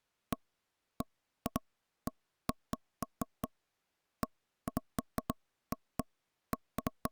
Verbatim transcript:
(no speech)